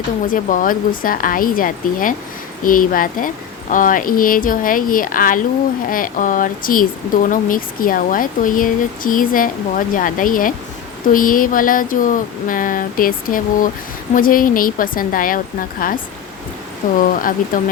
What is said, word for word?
तो मुझे बहुत गुस्सा आ ही जाती है, यही बात है। और ये जो है ये आलू है और चीज़ दोनों मिक्स किया हुआ है, तो ये जो चीज़ है बहुत ज़्यादा ही है, तो ये वाला जो टेस्ट है वो मुझे ही नहीं पसंद आया उतना ख़ास। तो अभी तो मैं